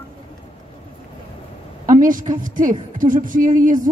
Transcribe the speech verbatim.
a mieszka w tych, którzy przyjęli Jezusa